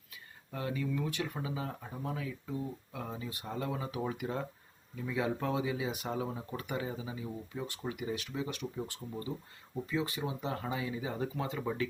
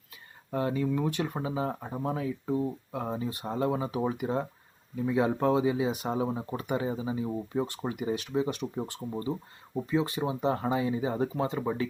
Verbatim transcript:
ಆಹ್, ನೀವು ಮ್ಯೂಚುವಲ್ ಫಂಡನ್ನು ಅಡಮಾನ ಇಟ್ಟು ಆಹ್, ನೀವು ಸಾಲವನ್ನು ತೊಗೊಳ್ತೀರಾ. ನಿಮಗೆ ಅಲ್ಪಾವಧಿಯಲ್ಲಿ ಆ ಸಾಲವನ್ನು ಕೊಡ್ತಾರೆ, ಅದನ್ನು ನೀವು ಉಪಯೋಗಿಸ್ಕೊಳ್ತೀರಾ. ಎಷ್ಟು ಬೇಕೋ ಅಷ್ಟು ಉಪಯೋಗಿಸ್ಕೊಬೋದು. ಉಪಯೋಗಿಸಿರುವಂಥ ಹಣ ಏನಿದೆ ಅದಕ್ಕೆ ಮಾತ್ರ ಬಡ್ಡಿ